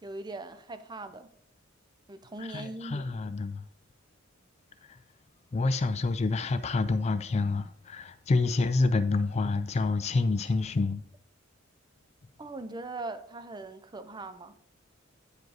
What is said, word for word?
有一点害怕的，有童害年阴影。怕的。我小时候觉得害怕动画片了，就一些日本动画叫《千与千寻》。哦，你觉得它很可怕吗？